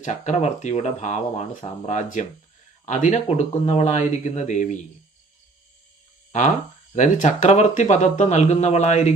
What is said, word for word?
ചക്രവർത്തിയുടെ ഭാവമാണ് സാമ്രാജ്യം. അതിനെ കൊടുക്കുന്നവളായിരിക്കുന്ന ദേവി, ആ അതായത് ചക്രവർത്തി പദത്തെ നൽകുന്നവളായിരിക്കും